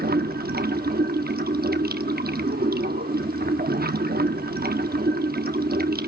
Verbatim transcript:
(no speech)